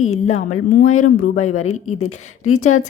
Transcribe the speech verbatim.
இல்லாமல் மூவாயிரம் ரூபாய் வரை இதில் ரீசார்ஜ்